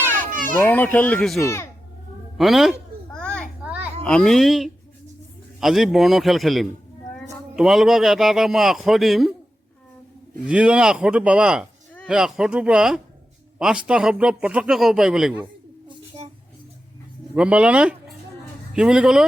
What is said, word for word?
বড় ধৰণৰ খেল লিখিছোঁ হয়নে? আমি আজি বৰ্ণ খেল খেলিম। তোমালোকক এটা এটা মই আখৰ দিম, যিজনে আখৰটো পাবা সেই আখৰটোৰ পৰা পাঁচটা শব্দ পটককৈ ক'ব পাৰিব লাগিব। গম পালানে? কি বুলি ক'লোঁ?